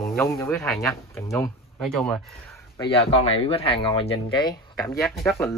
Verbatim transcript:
nhung cho quý khách hàng nha, cần nhung. Nói chung là bây giờ con này quý khách hàng ngồi nhìn cái cảm giác rất là